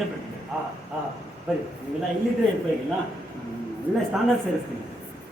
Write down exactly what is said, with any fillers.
ನೀವೆಲ್ಲ ಇಲ್ಲಿದ್ರೆ ಇರಬೇಕಿಲ್ಲ ಒಳ್ಳೆ ಸ್ಟ್ಯಾಂಡರ್ಡ್ ಸೇರಿಸ್ತೀನಿ.